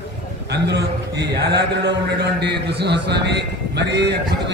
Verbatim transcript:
అందులో ఈ యాదాద్రిలో ఉన్నటువంటి నృసింహస్వామి మరీ అద్భుతమైన